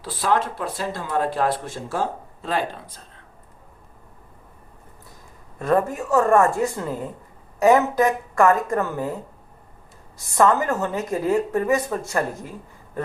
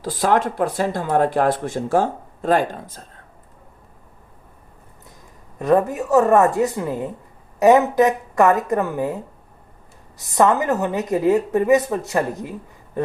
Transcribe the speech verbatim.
तो साठ परसेंट हमारा क्या इस क्वेश्चन का राइट आंसर है। रवि और राजेश ने एम टेक कार्यक्रम में शामिल होने के लिए प्रवेश परीक्षा लिखी।